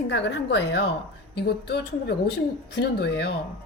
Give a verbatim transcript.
생각을 한 거예요. 이것도 천구백오십구 년도예요.